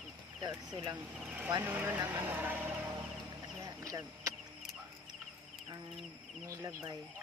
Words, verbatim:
Kasi lang panuno ng ano. Kasi ang mulabay.